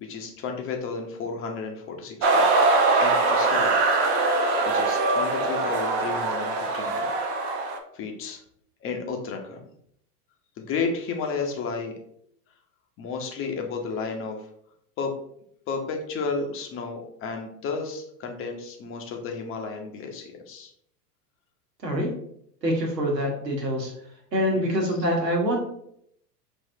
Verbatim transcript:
which is twenty-five thousand four hundred forty-six, and the snow, which is twenty-three thousand three hundred fifty-nine feet in Uttarakhand. The Great Himalayas lie mostly above the line of per- perpetual snow and thus contains most of the Himalayan glaciers. All right. Thank you for that details. And because of that, I want